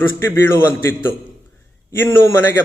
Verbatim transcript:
ದೃಷ್ಟಿ ಬೀಳುವಂತಿತ್ತು. ಇನ್ನು ಮನೆಗೆ